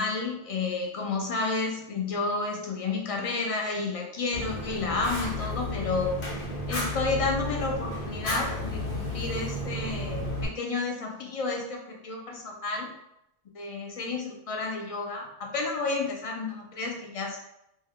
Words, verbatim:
Eh, como sabes, yo estudié mi carrera y la quiero y la amo y todo, pero estoy dándome la oportunidad de cumplir este pequeño desafío, este objetivo personal de ser instructora de yoga. Apenas voy a empezar, no creas que ya